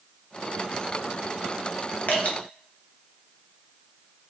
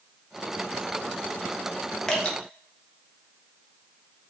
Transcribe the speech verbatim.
(no speech)